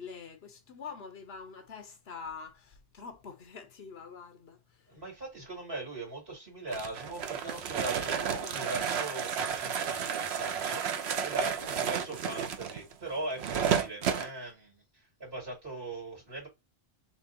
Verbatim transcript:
Quest'uomo aveva una testa troppo creativa, guarda. Ma infatti secondo me lui è molto simile a Asmo, perché non è fantasy, però è facile, non è, è basato, non è